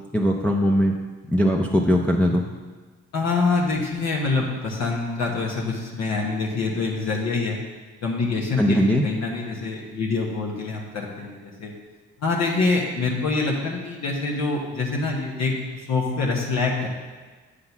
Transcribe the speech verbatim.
ये work from home में जब आप उसको उपयोग करते हैं तो? हाँ, देखिए मतलब पसंद का तो ऐसा कुछ इसमें है नहीं। देखिए ये तो एक ज़रिया ही है कम्युनिकेशन हाँ जी, के हाँ लिए जी। कहीं न कहीं जैसे वीडियो कॉल के लिए हम करते हैं जैसे हाँ, देखिए मेरे को ये लगता है ना कि जैसे जो जैसे ना एक सॉफ्टवेयर है स्लैक है।